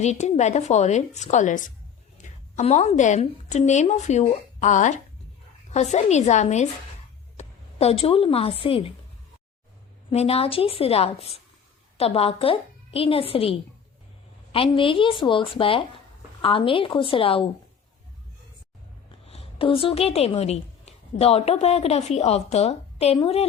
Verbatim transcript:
written by the foreign scholars. Among them, to name a few, are Hasan Nizami's Tajul Mahsir, Minaji Sirat's Tabaqat-e-Nasri, and various works by Amir Khusrau. Tuzuke Temuri, the autobiography of the Temurid